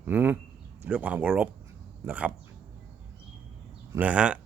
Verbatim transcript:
ด้วยความเคารพนะครับนะฮะ